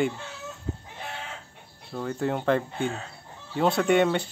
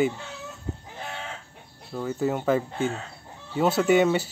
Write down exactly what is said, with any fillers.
So ito yung five pin. Yung sa T M S